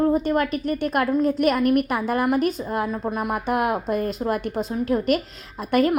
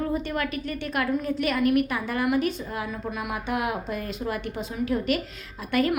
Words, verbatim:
होते वाटीतले ते काढून घेतले आणि मी तांदळामध्येच अन्नपूर्णा माता सुरुवातीपासून ठेवते. आता हे